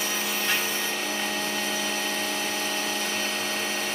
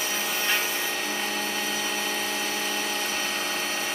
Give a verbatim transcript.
(no speech)